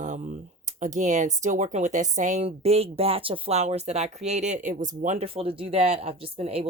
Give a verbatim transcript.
Um, again, still working with that same big batch of flowers that I created. It was wonderful to do that. I've just been able